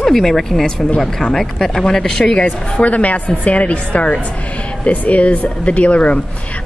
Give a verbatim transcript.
some of you may recognize from the webcomic, but I wanted to show you guys before the mass insanity starts. This is the dealer room.